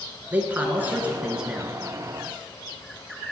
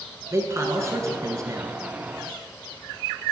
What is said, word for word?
They panel surgical now.